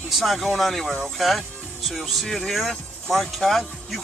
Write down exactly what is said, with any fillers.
It's not going anywhere, okay? So you'll see it here, marked cat. You